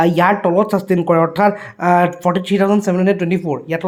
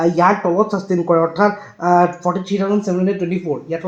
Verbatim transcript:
ইয়াৰ তলত ছাষ্টেইন কৰে, অৰ্থাৎ forty three thousand seven hundred twenty four ইয়াত